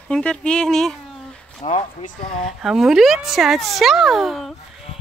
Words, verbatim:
Intervieni. No, questo no. Amoruccia, ciao.